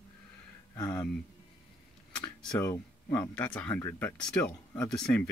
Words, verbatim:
Um, so, well, that's a hundred, but still of the same